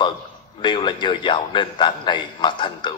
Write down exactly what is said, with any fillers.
Phật đều là nhờ vào nền tảng này mà thành tựu.